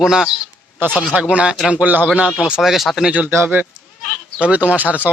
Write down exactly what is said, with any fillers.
না, তার সাথে থাকবো না, এরকম করলে হবে না। তোমার সবাইকে সাথে নিয়ে চলতে হবে, তবে তোমার সাথে